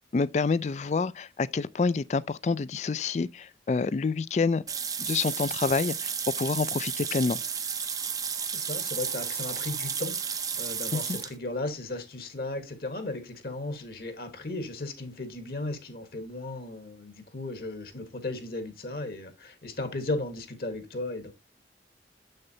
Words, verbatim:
Me permet de voir à quel point il est important de dissocier, heu, le week-end de son temps de travail pour pouvoir en profiter pleinement. C'est ça, c'est vrai que ça ça m'a pris du temps, heu, Mmh d'avoir cette mh. rigueur-là, ces astuces-là et cetera, mais avec l'expérience, j'ai appris et je sais ce qui me fait du bien et ce qui m'en fait moins, heu, du coup, je je me protège vis-à-vis de ça et heu et c'était un plaisir d'en discuter avec toi et d'en